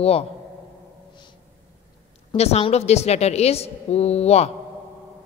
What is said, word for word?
wa. The sound of this letter is wa.